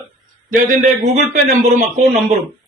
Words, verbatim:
അദ്ദേഹത്തിന്റെ ഗൂഗിൾ പേ നമ്പറും അക്കൗണ്ട് നമ്പറും